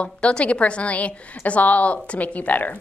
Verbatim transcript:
Don't take it personally. It's all to make you better.